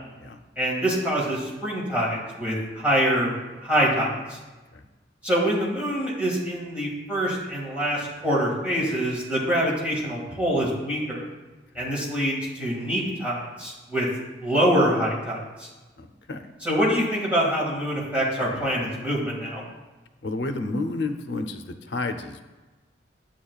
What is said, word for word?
Yeah. And this causes spring tides with higher high tides. Okay. So when the moon is in the first and last quarter phases, the gravitational pull is weaker, and this leads to neap tides with lower high tides. Okay. So what do you think about how the moon affects our planet's movement now? Well, the way the moon influences the tides is